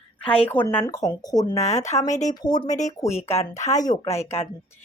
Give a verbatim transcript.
ใครคนนั้นของคุณนะถ้าไม่ได้พูดไม่ได้คุยกันถ้าอยู่ไกลกัน